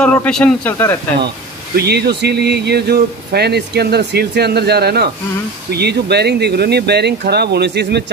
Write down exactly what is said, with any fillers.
Rotation चलता रहता है। हाँ। तो ये जो सील ये ये जो फैन इसके अंदर सील से अंदर जा रहा है ना, तो ये जो बैरिंग देख रहे हो ना, ये बैरिंग खराब होने से इसमें